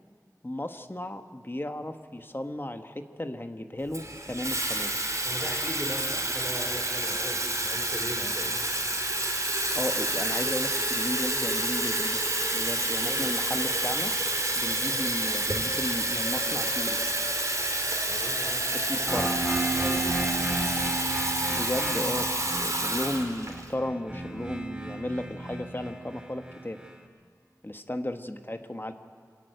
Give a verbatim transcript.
مصنع بيعرف يصنع الحتة اللي هنجيبها له تمام التمام. اه انا عايز اقول لك السلمين دول جامدين جدا بجد، يعني احنا المحل بتاعنا بنجيب من بنجيب من مصنع كبير اكيد طبعا بجد. اه شغلهم محترم وشغلهم يعمل لك الحاجة فعلا كما قال الكتاب، الستاندردز بتاعتهم عالية.